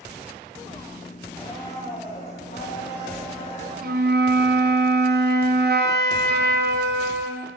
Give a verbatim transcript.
(no speech)